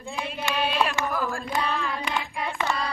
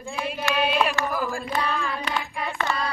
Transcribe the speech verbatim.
जय मोला नकसा